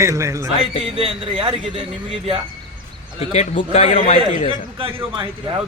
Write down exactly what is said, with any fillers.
ಇಲ್ಲ ಇಲ್ಲ ಮಾಹಿತಿ ಇದೆ ಅಂದ್ರೆ ಯಾರಿಗಿದೆ? ನಿಮಗಿದೆಯಾ? ಟಿಕೆಟ್ ಬುಕ್ ಆಗಿರೋ ಮಾಹಿತಿ ಇದೆ. ಬುಕ್ ಆಗಿರೋ ಮಾಹಿತಿ